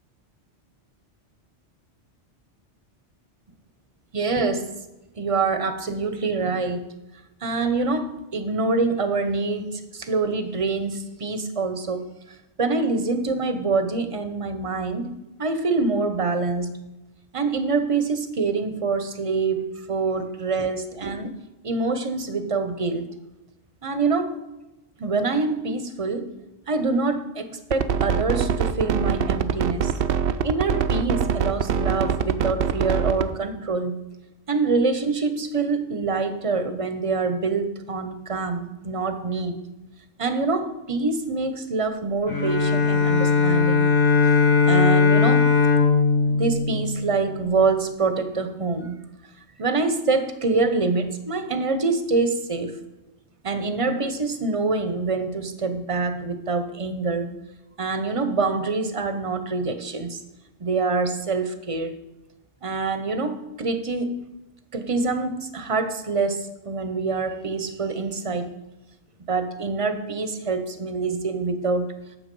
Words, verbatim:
Yes, you are absolutely right. And you know, ignoring our needs slowly drains peace also. When I listen to my body and my mind, I feel more balanced. And inner peace is caring for sleep, food, rest, and emotions without guilt. And you know, when I am peaceful, I do not expect others to fill my emptiness. Inner peace allows love without fear or control, and relationships feel lighter when they are built on calm, not need. And you know, peace makes love more patient and understanding. And you know, this piece like walls protect the home. When I set clear limits, my energy stays safe. And inner peace is knowing when to step back without anger. And you know, boundaries are not rejections, they are self care. And you know, criti- criticism hurts less when we are peaceful inside. But inner peace helps me listen without